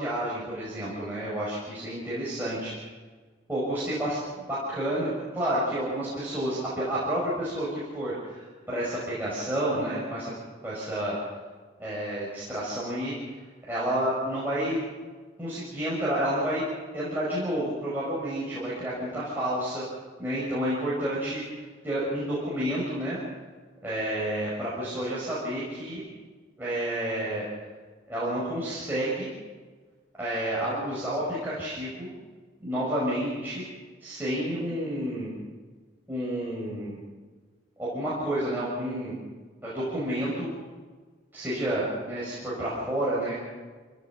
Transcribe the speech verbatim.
viagem, por exemplo, né? Eu acho que isso é interessante. Pô, gostei bastante, bacana. Claro que algumas pessoas, a, a própria pessoa que for para essa pegação, né, com essa, com essa é, distração aí, ela não vai conseguir entrar, ela não vai entrar de novo, provavelmente, ou vai criar conta falsa, né? Então é importante ter um documento, né, é, para a pessoa já saber que é, ela não consegue é, usar o aplicativo novamente sem um, um alguma coisa, né, algum documento, seja, né, se for para fora, né,